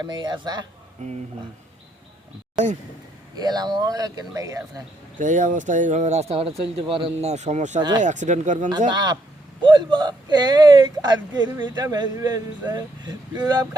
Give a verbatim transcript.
may asa. হুম এলাম ওই কেন may asa তো এই অবস্থায় এইভাবে রাস্তাঘাটে চলতে পারেন না সমস্যা যে অ্যাক্সিডেন্ট করবেন যে বলবো কে আর গিরবিটা ভেজে ভেজে